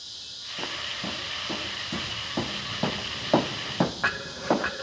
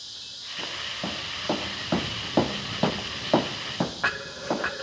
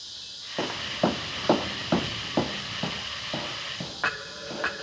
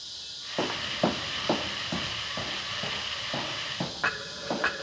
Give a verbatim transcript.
(no speech)